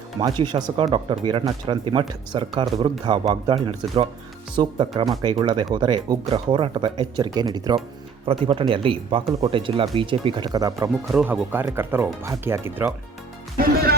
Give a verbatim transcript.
ಮಾಜಿ ಶಾಸಕ ಡಾಕ್ಟರ್ ವೀರಣ್ಣ ಚರಂತಿಮಠ್ ಸರ್ಕಾರದ ವಿರುದ್ಧ ವಾಗ್ದಾಳಿ ನಡೆಸಿದರು. ಸೂಕ್ತ ಕ್ರಮ ಕೈಗೊಳ್ಳದೆ ಹೋದರೆ ಉಗ್ರ ಹೋರಾಟದ ಎಚ್ಚರಿಕೆ ನೀಡಿದರು. ಪ್ರತಿಭಟನೆಯಲ್ಲಿ ಬಾಗಲಕೋಟೆ ಜಿಲ್ಲಾ ಬಿಜೆಪಿ ಘಟಕದ ಪ್ರಮುಖರು ಹಾಗೂ ಕಾರ್ಯಕರ್ತರು ಭಾಗಿಯಾಗಿದ್ದರು.